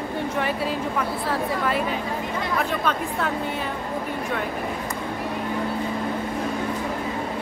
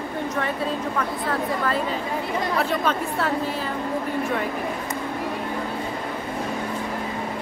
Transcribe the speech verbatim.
तो इंजॉय करें, जो पाकिस्तान से बाहर हैं और जो पाकिस्तान में हैं वो भी इंजॉय करें।